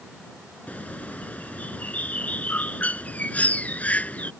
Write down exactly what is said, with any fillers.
(no speech)